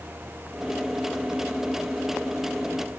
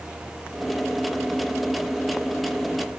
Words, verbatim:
(no speech)